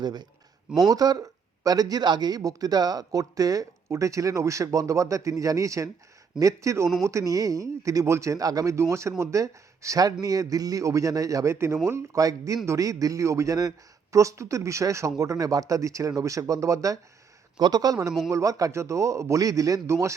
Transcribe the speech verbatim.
দেবে। মমতার ব্যানার্জির আগেই বক্তৃতা করতে উঠেছিলেন অভিষেক বন্দ্যোপাধ্যায়। তিনি জানিয়েছেন নেত্রীর অনুমতি নিয়েই তিনি বলছেন আগামী দু মাসের মধ্যে স্যাড নিয়ে দিল্লি অভিযানে যাবে তৃণমূল। কয়েকদিন ধরেই দিল্লি অভিযানের প্রস্তুতির বিষয়ে সংগঠনে বার্তা দিচ্ছিলেন অভিষেক বন্দ্যোপাধ্যায়। গতকাল মানে মঙ্গলবার কার্যত বলেই দিলেন দু মাস